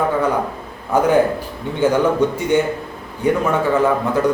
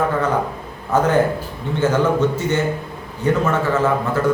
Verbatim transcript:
ಮಾಡೋಕ್ಕಾಗಲ್ಲ. ಆದರೆ ನಿಮಗೆ ಅದೆಲ್ಲ ಗೊತ್ತಿದೆ, ಏನು ಮಾಡೋಕ್ಕಾಗಲ್ಲ. ಮಾತಾಡೋದು